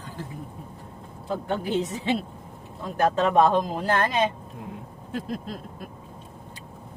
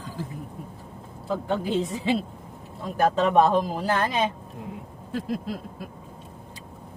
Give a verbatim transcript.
Pagkagising, ang tatrabaho muna, eh. Hmm.